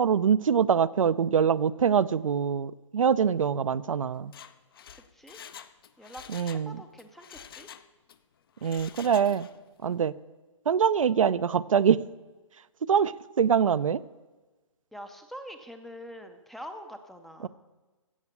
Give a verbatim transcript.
서로 눈치 보다가 결국 연락 못 해가지고 헤어지는 경우가 많잖아. 그치? 연락 음, 해봐도 괜찮겠지? 음, 그래. 안 돼. 현정이 얘기하니까 갑자기 수정이 생각나네. 야, 수정이 걔는 대학원 갔잖아.